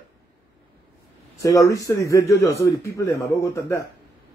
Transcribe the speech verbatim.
So you reach to the video, just so the people them about go to that.